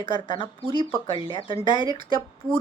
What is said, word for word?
करताना पुरी पकडल्या तर डायरेक्ट त्या पुरी